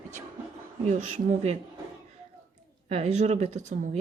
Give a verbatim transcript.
Już mówię, już robię to, co mówię.